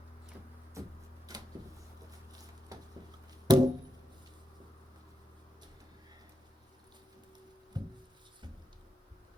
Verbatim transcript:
(no speech)